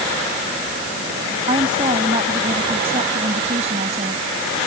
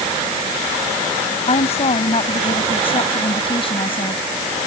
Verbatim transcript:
"I am sorry not to be able to accept your invitation," I said.